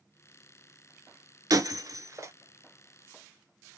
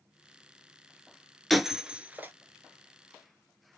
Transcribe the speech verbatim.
(no speech)